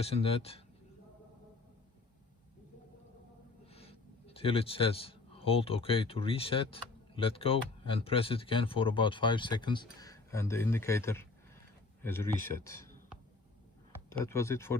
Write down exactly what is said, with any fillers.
Isn't that? Till it says hold OK to reset, let go and press it again for about five seconds and the indicator is reset. That was it for